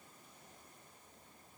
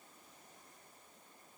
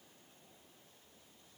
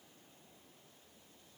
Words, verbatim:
(no speech)